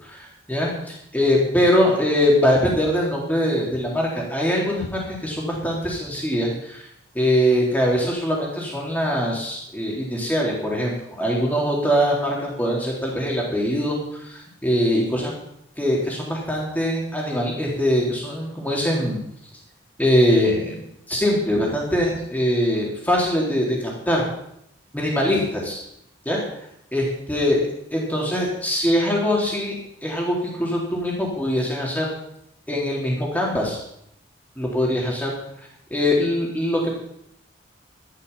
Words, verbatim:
¿Ya? Eh, pero eh, va a depender del nombre de, de la marca. Hay algunas marcas que son bastante sencillas, eh, que a veces solamente son las eh, iniciales, por ejemplo. Algunas otras marcas pueden ser tal vez el apellido eh, y cosas que, que son bastante animal, este, que son, como dicen, eh, simples, bastante eh, fáciles de, de captar, minimalistas, ¿ya? Este, entonces, si es algo así, es algo que incluso tú mismo pudieses hacer en el mismo Canvas, lo podrías hacer. Eh, lo que